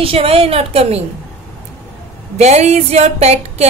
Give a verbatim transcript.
Why not coming? Where is your pet cat?